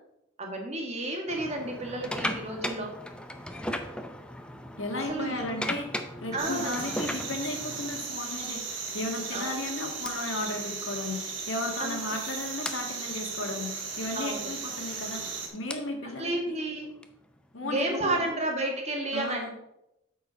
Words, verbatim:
అవన్నీ ఏం తెలీదండి పిల్లలకి ఈ రోజుల్లో. ఎలా అసలు అయిపోయారంటే ఆ! ప్రతి దానికి డిపెండ్ అయిపోతున్నారు ఫోన్ మీదే. ఏమైనా తినాలి అన్నా ఫోన్‌లోనే ఆర్డర్ చేసుకోవడం, ఎవరితోనా అంతే. మాట్లాడాలన్నా చాటింగ్‌లు చేసుకోవడం, ఇవన్నీ అవును. ఎక్కువైపోతున్నాయి కదా! మీరు మీ పిల్లలకి అసలేంటి ఫోన్ గేమ్స్ ఇవ్వకూడదు. ఆడండిరా బయటికెళ్ళి ఆ! అని